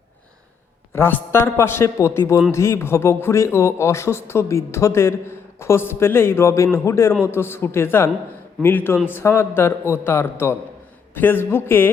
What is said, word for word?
রাস্তার পাশে প্রতিবন্ধী, ভবঘুরে ও অসুস্থ বৃদ্ধদের খোঁজ পেলেই রবিনহুডের মতো ছুটে যান মিল্টন সামাদ্দার ও তার দল। ফেসবুকে